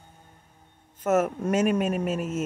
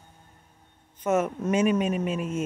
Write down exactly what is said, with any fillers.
for many, many, many years.